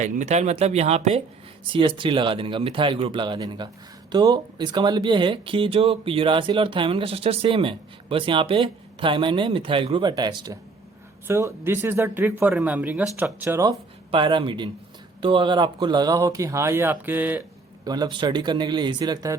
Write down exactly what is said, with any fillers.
Methyl मतलब यहाँ पे सी एच थ्री लगा देने का, मिथाइल ग्रुप लगा देने का। तो इसका मतलब ये है कि जो यूरासिल और थायमाइन का स्ट्रक्चर सेम है, बस यहाँ पे थायमाइन में मिथाइल ग्रुप अटैच्ड है। So this is the trick for remembering a structure of pyrimidine. तो अगर आपको लगा हो कि हाँ ये आपके मतलब स्टडी करने के लिए इजी लगता है